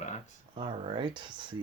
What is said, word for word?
All right, let's see.